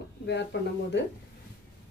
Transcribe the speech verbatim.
வேர் பண்ணும்போது